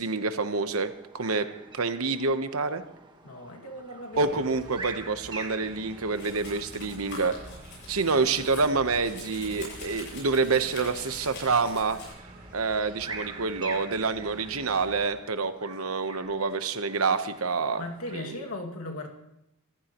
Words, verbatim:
streaming famose come Prime Video, mi pare? No, devo andarlo a vedere. O comunque poi ti posso mandare il link per vederlo in streaming. Sì, no, è uscito Ramma Mezzi e dovrebbe essere la stessa trama, eh, diciamo, di quello dell'anime originale, però con una nuova versione grafica. Ma a te piaceva oppure lo guardavi?